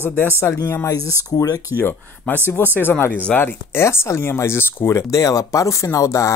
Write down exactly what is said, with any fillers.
dessa linha mais escura aqui, ó. Mas se vocês analisarem essa linha mais escura dela para o final da